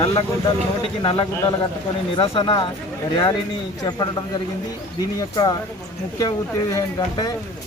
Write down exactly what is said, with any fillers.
నల్లగుడ్డలు నోటికి నల్లగుడ్డలు కట్టుకొని నిరసన ర్యాలీని చేపట్టడం జరిగింది. దీని యొక్క ముఖ్య ఉద్దేశం ఏంటంటే